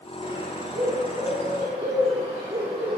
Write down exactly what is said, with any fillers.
(no speech)